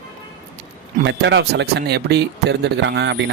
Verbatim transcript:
method of selection எப்படி தேர்ந்தெடுக்கிறாங்க அப்படின்னா,